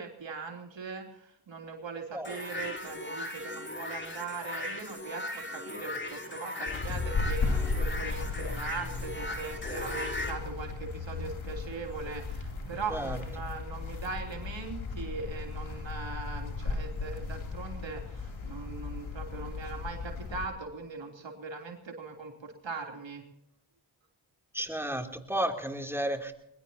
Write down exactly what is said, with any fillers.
piange, non ne vuole sapere, cioè mi dice che non vuole andare, io non riesco a capire perché ho provato a chiedergli per le rimaste, se era stato qualche episodio spiacevole, però certo. non, non mi dà elementi e non, cioè, d'altronde non, non, proprio non mi era mai capitato, quindi non so veramente come comportarmi. Certo, porca miseria.